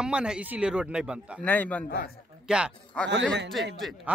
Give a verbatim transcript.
अमन है इसीलिए रोड नहीं बनता नहीं बनता क्या?